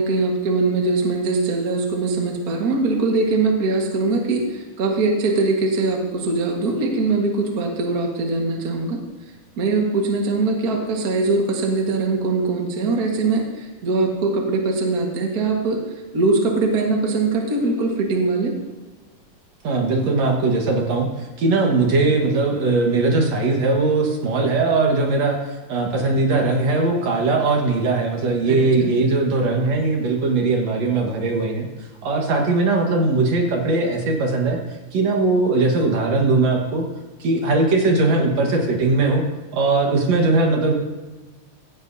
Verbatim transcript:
कहीं आपके मन में जो असमंजस चल रहा है उसको मैं समझ पा रहा हूँ। बिल्कुल देखिए, मैं प्रयास करूँगा कि काफ़ी अच्छे तरीके से आपको सुझाव दूँ, लेकिन मैं भी कुछ बातें और आपसे जानना चाहूँगा। मैं ये पूछना चाहूँगा कि आपका साइज़ और पसंदीदा रंग कौन कौन से हैं, और ऐसे में जो आपको कपड़े पसंद आते हैं, क्या आप लूज़ कपड़े पहनना पसंद करते हो बिल्कुल फिटिंग वाले? हाँ, बिल्कुल, मैं आपको जैसा बताऊँ कि ना मुझे मतलब अ, मेरा जो साइज़ है वो स्मॉल है, और जो मेरा अ, पसंदीदा रंग है वो काला और नीला है। मतलब ये अच्छा। यही जो दो रंग हैं ये बिल्कुल मेरी अलमारियों में भरे हुए हैं। और साथ ही में ना मतलब मुझे कपड़े ऐसे पसंद है कि ना वो जैसे उदाहरण दूँ मैं आपको कि हल्के से जो है ऊपर से फिटिंग में हो, और उसमें जो है मतलब